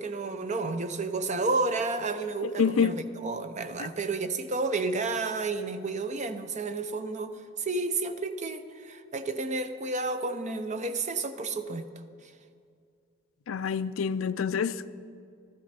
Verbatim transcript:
que no, no, yo soy gozadora, a mí me gusta comer de todo, en verdad, pero y así todo delgada y me cuido bien, o sea, en el fondo, sí, siempre hay que, hay que tener cuidado con eh, los excesos, por supuesto. Ah, entiendo. Entonces,